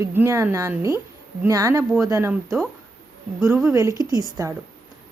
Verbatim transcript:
విజ్ఞానాన్ని జ్ఞానబోధనంతో గురువు వెలికి తీస్తాడు.